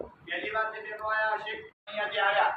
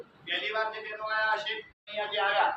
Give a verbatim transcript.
પહેલી વાર જે તેનો આયા છે અહીંયા જે આયા